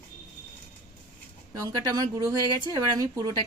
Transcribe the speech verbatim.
লঙ্কাটা আমার গুঁড়ো হয়ে গেছে, এবার আমি পুরোটা